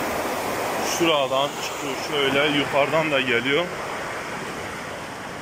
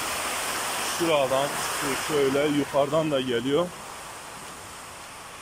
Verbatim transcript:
Şuradan çıkıyor, şöyle yukarıdan da geliyor.